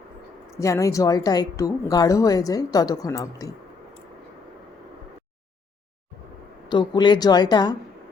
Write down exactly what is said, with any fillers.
যেন এই জলটা একটু গাঢ় হয়ে যায় ততক্ষণ অবধি। তো কুলের জলটা